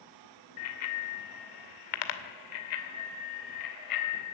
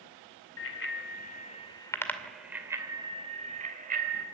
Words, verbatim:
(no speech)